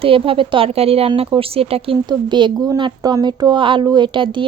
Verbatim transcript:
তো এভাবে তরকারি রান্না করছি। এটা কিন্তু বেগুন আর টমেটো আলু এটা দিয়ে